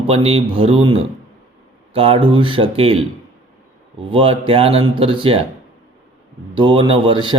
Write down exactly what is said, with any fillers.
company भरून काढू शकेल व त्यानंतरच्या दोन वर्षात